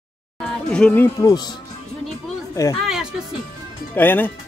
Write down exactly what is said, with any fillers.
Ah, Juninho Plus. Juninho Plus? É. Ah, acho que eu sei. É, né?